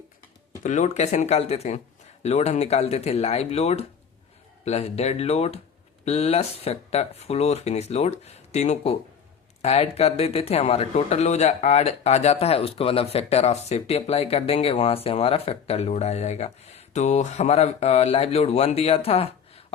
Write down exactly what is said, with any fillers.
तो लोड कैसे निकालते थे? लोड हम निकालते थे live load plus dead load plus factor floor finish load, तीनों को ऐड कर देते थे, हमारा टोटल लोड आ जाता है। उसके बाद हम फैक्टर ऑफ सेफ्टी अप्लाई कर देंगे, वहां से हमारा फैक्टर लोड आ जाएगा। तो हमारा लाइव लोड वन दिया था